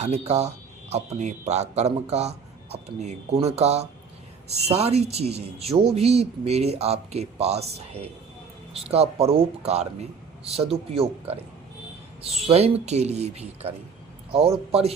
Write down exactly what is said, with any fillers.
धन का, अपने पराक्रम का, अपने गुण का, सारी चीज़ें जो भी मेरे आपके पास है उसका परोपकार में सदुपयोग करें, स्वयं के लिए भी करें और पर